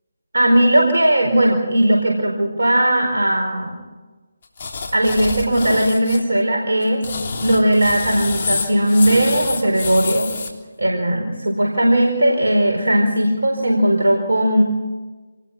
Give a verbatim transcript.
A mí lo que, bueno, y lo que preocupa a, a la iglesia como tal en Venezuela es lo de la satanización de sacerdotes. El- supuestamente eh, Francisco se encontró con